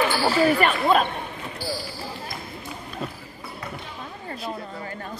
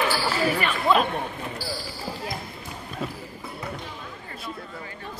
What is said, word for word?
对象，我。She hit that one.